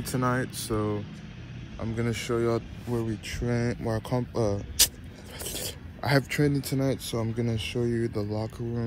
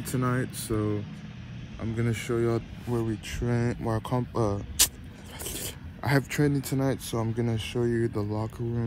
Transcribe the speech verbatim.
tonight, so I'm gonna show y'all where we train, where I comp uh I have training tonight, so I'm gonna show you the locker room.